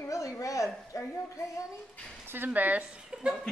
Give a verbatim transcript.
Really red. Are you okay, honey? She's embarrassed.